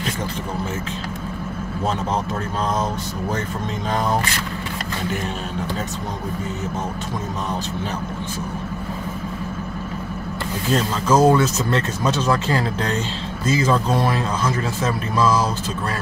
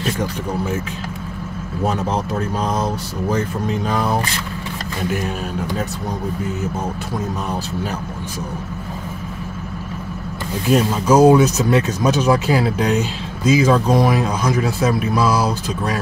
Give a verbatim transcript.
pickups to go make. One about thirty miles away from me now, and then the next one would be about twenty miles from that one. So again, my goal is to make as much as I can today. These are going one hundred seventy miles to Grand